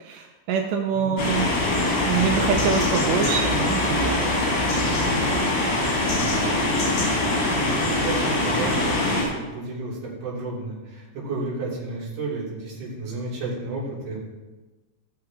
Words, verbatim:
Поэтому мне бы хотелось побольше. Спасибо большое, что поделилась так подробно такой увлекательной историей. Это действительно замечательный опыт и